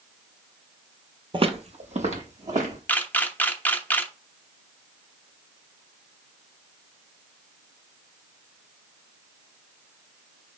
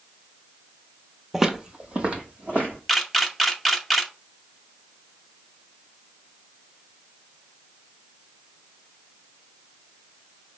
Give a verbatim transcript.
(no speech)